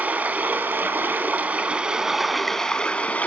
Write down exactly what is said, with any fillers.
(no speech)